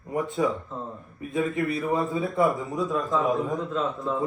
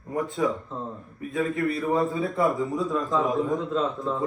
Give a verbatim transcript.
ਅੱਛਾ ਹਾਂ ਵੀ ਜਾਨੀ ਕਿ ਵੀਰਵਾਰ ਸਵੇਰੇ ਘਰ ਦੇ ਮੂਹਰੇ ਦਰਖਤ ਲਾ ਦੋ, ਦਰਖਤ ਲਾ